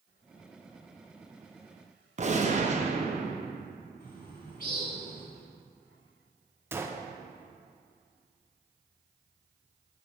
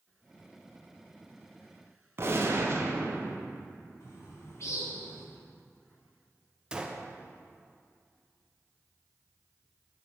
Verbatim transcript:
(no speech)